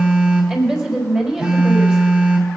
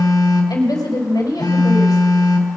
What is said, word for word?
and visited many of the players.